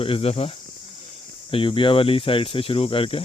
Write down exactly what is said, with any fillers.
इस दफ़ा अयूबिया वाली साइड से शुरू करके